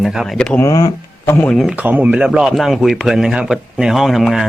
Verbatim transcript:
นะครับเดี๋ยวผมต้องหมุนขอหมุนไปรอบๆนั่งคุยเพลินนะครับในห้องทำงาน